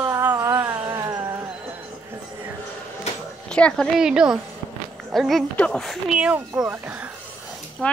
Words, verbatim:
Jack, what are you doing? I did not feel good.